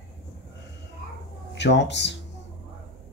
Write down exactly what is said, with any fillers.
chops